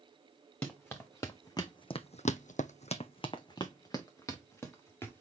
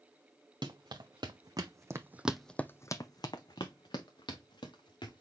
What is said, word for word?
(no speech)